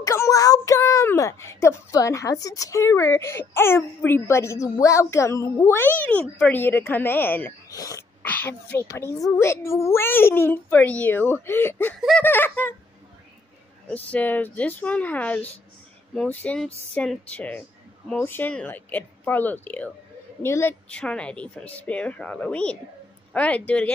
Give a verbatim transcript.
Welcome, welcome! The Funhouse of Terror. Everybody's welcome. Waiting for you to come in. Everybody's waiting for you. It says this one has motion sensor. Motion, like it follows you. New electronic from Spirit Halloween. Alright, do it again.